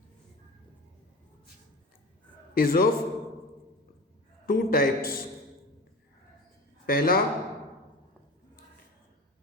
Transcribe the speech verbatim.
is of two types. पहला